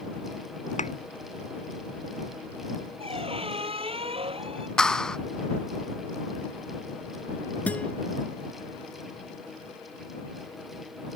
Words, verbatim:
(no speech)